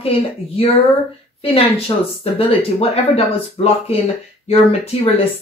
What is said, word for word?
blocking your financial stability, whatever that was blocking your materialistic